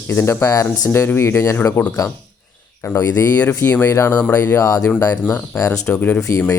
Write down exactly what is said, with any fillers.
ഇതിൻ്റെ പാരൻസിൻ്റെ ഒരു വീഡിയോ ഞാനിവിടെ കൊടുക്കാം. കണ്ടോ, ഇത് ഈ ഒരു ഫീമെയിലാണ് നമ്മുടെ കയ്യിൽ ആദ്യം ഉണ്ടായിരുന്ന പാരൻറ്റ് സ്റ്റോക്കിലൊരു ഫീമെയിൽ.